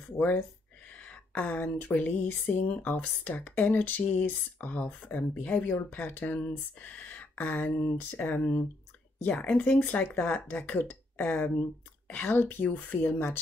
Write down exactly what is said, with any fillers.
forth, and releasing of stuck energies, of um, behavioral patterns, and um, yeah, and things like that that could um, help you feel much